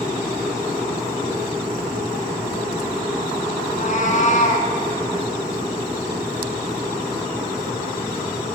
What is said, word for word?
(no speech)